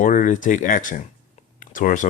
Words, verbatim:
order to take action towards